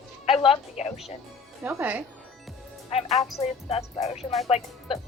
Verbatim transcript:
I love the ocean. Okay. I'm absolutely obsessed with the ocean. Like, like the,